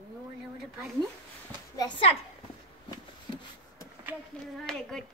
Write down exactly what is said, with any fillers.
Nur, nur, pardon me. That's it. Good.